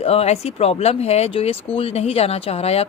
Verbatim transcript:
ऐसी प्रॉब्लम है जो ये स्कूल नहीं जाना चाह रहा या